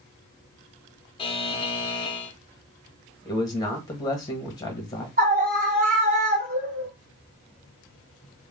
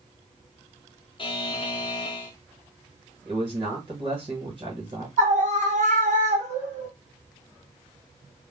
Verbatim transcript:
It was not the blessing which I desired.